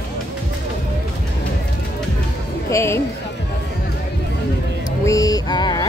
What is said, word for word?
Okay, we are